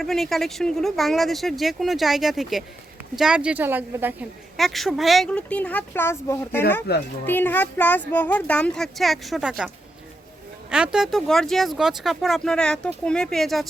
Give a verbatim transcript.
এই কালেকশনগুলো বাংলাদেশের যে কোনো জায়গা থেকে যার যেটা লাগবে দেখেন একশো ভাইয়া এগুলো তিন হাত প্লাস বহর তাই না তিন হাত প্লাস বহর দাম থাকছে একশো টাকা। এত এত গর্জিয়াস গজ কাপড় আপনারা এত কমে পেয়ে যাচ্ছেন।